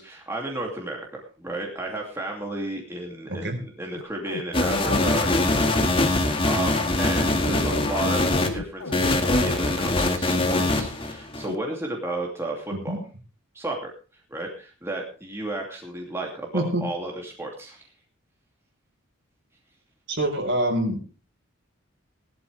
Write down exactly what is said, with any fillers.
I'm in North America, right? I have family in Okay. in, in the Caribbean and Africa, um, and there's a lot of differences in the sports. So, what is it about uh, football, soccer, right, that you actually like above Mhm. all other sports? So, um,